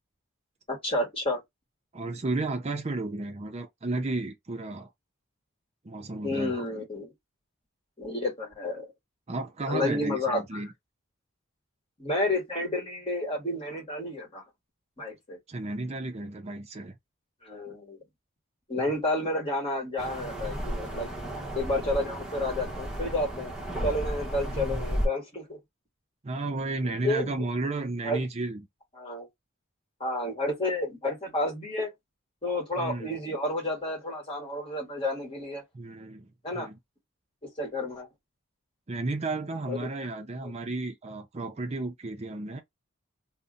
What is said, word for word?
अच्छा अच्छा। और सूर्य आकाश में डूब रहा है, मतलब अलग ही पूरा मौसम हो जाएगा वहाँ पे। हम्म। ये तो है। आप कहाँ गए अलग ही थे मजा आता रिसेंटली? है। मैं रिसेंटली अभी नैनीताल ही गया था बाइक से। अच्छा, नैनीताल ही गए थे बाइक से। हम्म, नैनीताल मेरा जाना जाना रहता है कि मतलब एक बार चला जाऊं फिर आ जाता हूँ, फिर जाते हैं, चलो नैनीताल चलो नैनीताल। हाँ, वही ये नैनीताल का मॉल रोड और घर। नैनी झील। हाँ। हाँ, घर से घर से पास भी है तो थोड़ा हम्म। इजी और हो जाता है, थोड़ा आसान और हो जाता है जाने के लिए, हम्म। है ना, हम्म। इस चक्कर में। नैनीताल का और हमारा याद है, हमारी प्रॉपर्टी बुक की थी हमने।